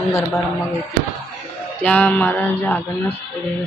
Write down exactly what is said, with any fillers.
ગરબા રમવા ગઈ હતી. ત્યાં મારા જે આગળના